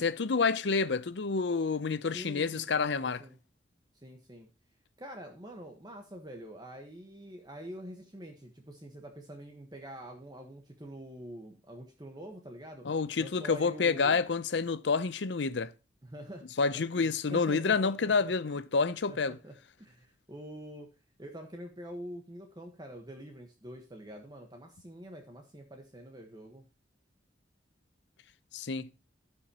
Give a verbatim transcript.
É tudo white label, é tudo monitor chinês e os Sim, caras remarcam. sim, sim, sim. Cara, mano, massa, velho. Aí, aí eu recentemente, tipo assim, você tá pensando em pegar algum, algum título, algum título novo, tá ligado? Ó, o título que Lançou eu aí vou pegar é o. quando sair no Torrent e no Hydra. Só digo isso. No, no Hydra não, porque dá mesmo. No Torrent eu pego. O. Eu tava querendo pegar o Kingdom Come, cara, o Deliverance dois, tá ligado? Mano, tá massinha, velho. Tá massinha aparecendo, velho, o jogo. Sim.